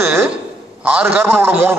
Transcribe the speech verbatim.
ஆறு கார்பனோட மூணு